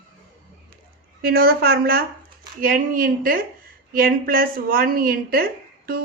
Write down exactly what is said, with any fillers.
We know the formula n into n plus one into two